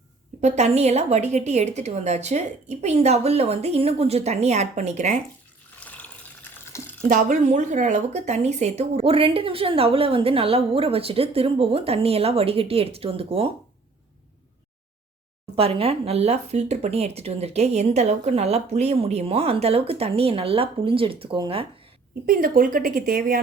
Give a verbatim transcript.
இப்போ தண்ணியெல்லாம் வடிகட்டி எடுத்துகிட்டு வந்தாச்சு. இப்போ இந்த அவலில் வந்து இன்னும் கொஞ்சம் தண்ணி ஆட் பண்ணிக்கிறேன். இந்த அவல் மூழ்கிற அளவுக்கு தண்ணி சேர்த்து ஒரு ரெண்டு நிமிஷம் இந்த அவலை வந்து நல்லா ஊற வச்சுட்டு திரும்பவும் தண்ணியெல்லாம் வடிகட்டி எடுத்துகிட்டு வந்துக்குவோம். பாருங்கள், நல்லா ஃபில்ட்ரு பண்ணி எடுத்துகிட்டு வந்திருக்கேன். எந்த அளவுக்கு நல்லா புளிய முடியுமோ அந்த அளவுக்கு தண்ணியை நல்லா புளிஞ்சு எடுத்துக்கோங்க. இப்போ இந்த கொழுக்கட்டைக்கு தேவையான